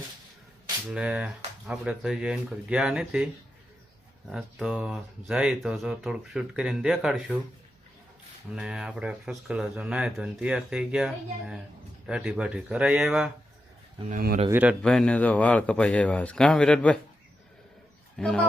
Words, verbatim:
એટલે આપણે તો જે એન કોઈ ગયા નથી. આ તો જાય તો જો થોડુંક શૂટ કરીને દેખાડશું. અને આપણે ફર્સ્ટ ક્લાસ જો નાહી ધોઈને તૈયાર થઈ ગયા અને દાઢી બાઢી કરાઈ આવ્યા. અને અમારા વિરાટભાઈને તો વાળ કપાઈ આવ્યા છે. કાં વિરાટભાઈ? એના